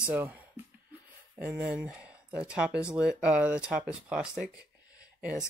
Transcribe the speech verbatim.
So, and then the top is lit. Uh, the top is plastic, and it's